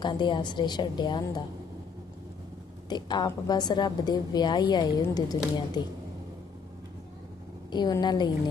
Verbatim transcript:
ਦੇ ਆਸਰੇ ਛੱਡਿਆ ਹੁੰਦਾ ਤੇ ਆਪ ਬਸ ਰੱਬ ਦੇ ਵਿਆਹ ਹੀ ਆਏ ਹੁੰਦੇ ਦੁਨੀਆ ਤੇ। ਇਹ ਉਹਨਾਂ ਲਈ ਨੇ।